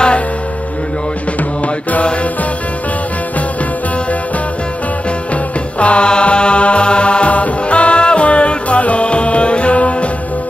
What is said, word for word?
You know, you know I cry. Ah.